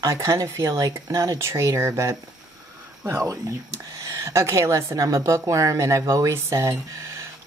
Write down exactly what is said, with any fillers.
I kind of feel like, not a traitor, but... Well, you... Okay, listen, I'm a bookworm, and I've always said,